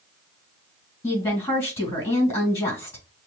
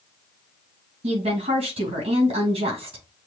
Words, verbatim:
He'd been harsh to her and unjust.